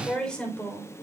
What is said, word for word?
Very simple.